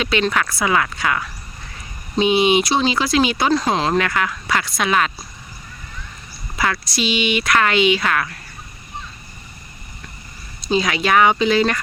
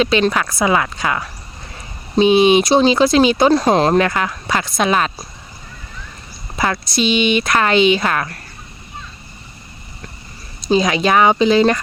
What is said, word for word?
จะเป็นผักสลัดค่ะมีช่วงนี้ก็จะมีต้นหอมนะคะผักสลัดผักชีไทยค่ะนี่ค่ะยาวไปเลยนะคะ